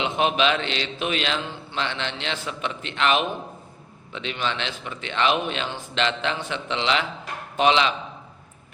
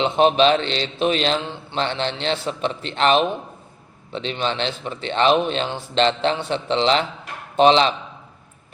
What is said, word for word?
Al-khobar yaitu yang maknanya seperti au, tadi maknanya seperti au yang datang setelah tolab.